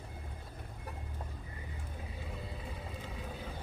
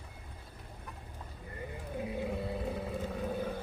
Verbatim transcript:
(no speech)